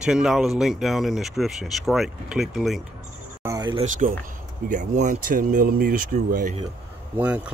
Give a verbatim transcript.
ten dollars link down in the description. Scripe, click the link. All right, let's go. We got one ten millimeter screw right here. One